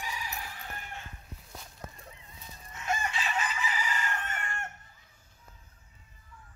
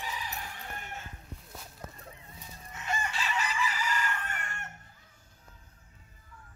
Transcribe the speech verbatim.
(no speech)